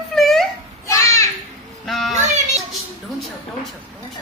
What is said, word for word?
Play? Yeah. No. No, don't show. Don't show. Don't show.